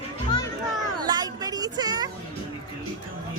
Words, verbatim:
Light বেরিয়েছে।